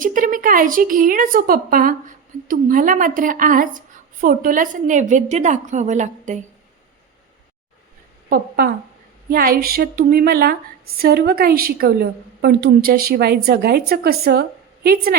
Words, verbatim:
तर मी काळजी घेईनच हो पप्पा, पण तुम्हाला मात्र आज फोटोलाच नैवेद्य दाखवावं लागतंय. पप्पा, या आयुष्यात तुम्ही मला सर्व काही शिकवलं, पण तुमच्याशिवाय जगायचं कसं हेच नाही